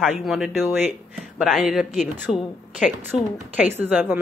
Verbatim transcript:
how you want to do it. But I ended up getting two, two cases of them.